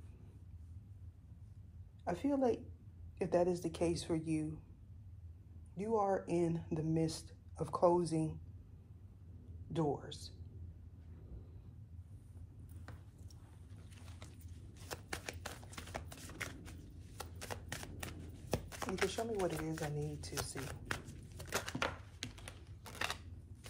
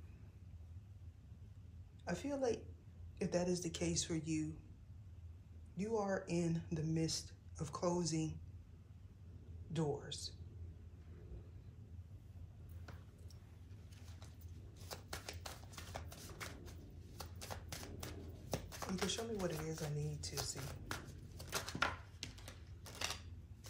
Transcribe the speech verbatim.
I feel like if that is the case for you, you are in the midst of closing doors. You can show me what it is I need to see.